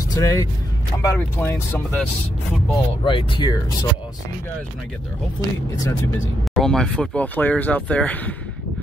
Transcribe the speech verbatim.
Today, I'm about to be playing some of this football right here. So I'll see you guys when I get there. Hopefully, it's not too busy. For all my football players out there,